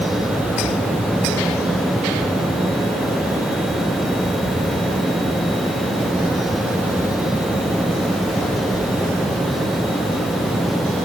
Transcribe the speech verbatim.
(no speech)